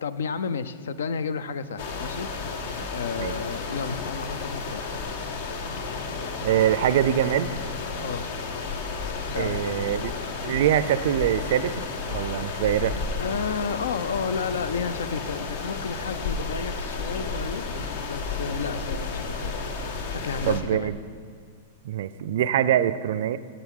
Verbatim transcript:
طب يا عم ماشي، صدقني هجيب لك حاجه سهله. ماشي آه يلا. الحاجة دي جماد؟ اه ليها شكل ثابت ولا متغيرة؟ اه اه اه لا لا ليها شكل ثابت، ممكن الحجم تتغير شويه بس لا ثابت. شكلها طب ماشي. دي حاجة إلكترونية؟